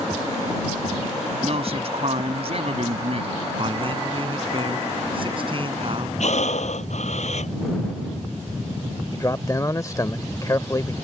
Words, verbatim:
No such crime has ever been committed. My memory has failed sixteen times. He dropped down on his stomach, carefully